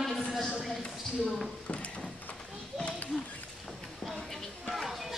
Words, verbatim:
give special thanks to